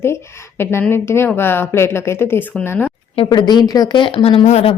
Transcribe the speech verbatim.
వీటినన్నింటినీ ఒక ప్లేట్లోకి అయితే తీసుకున్నాను. ఇప్పుడు దీంట్లోకే మనము